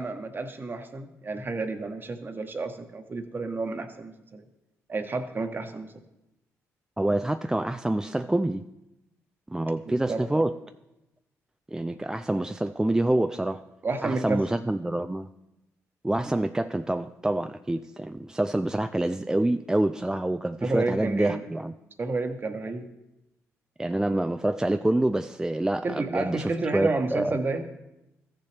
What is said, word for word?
ما اتقالش انه احسن، يعني حاجه غريبه. انا مش شايف ان اشغال شقه اصلا كان المفروض يتقارن ان هو من احسن المسلسلات، يعني يتحط كمان كاحسن مسلسل. هو يتحط كأحسن مسلسل كوميدي، ما هو في بالظبط. تصنيفات، يعني كأحسن مسلسل كوميدي هو بصراحة. واحسن من أحسن الكابتن. مسلسل دراما وأحسن من الكابتن طبعا طبعا أكيد. يعني المسلسل بصراحة كان لذيذ قوي قوي بصراحة، وكان فيه مصطفى شوية غريب حاجات كان ضحك جامد، يعني. مصطفى غريب كان رهيب. يعني أنا ما ما اتفرجتش عليه كله، بس لا عارف بجد مشكلتي شفت الوحيده مع شوية. المسلسل ده ايه؟